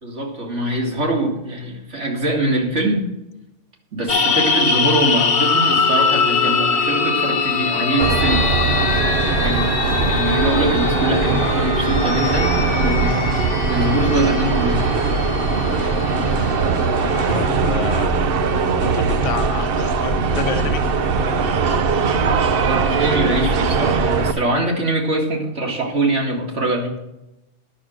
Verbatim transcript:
بالظبط، هما هيظهروا يعني في أجزاء من الفيلم، بس فكرة ظهورهم وعودتهم الصراحة اللي كان الفيلم اللي اتفرجت فيه عليه في السينما كان يعني أنا أقول لك الناس كلها كانت مبسوطة جدا من ظهور ولد أمين كلثوم. الفيلم بتاع تامر حلمي. مش فاهم ماليش فيه الصراحة، بس لو عندك أنمي كويس ممكن ترشحهولي يعني وأبقى أتفرج عليه.